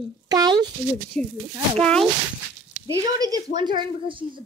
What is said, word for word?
Guys, guys. They don't get this one turn because she's a